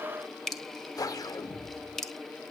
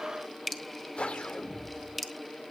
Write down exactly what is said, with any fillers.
(no speech)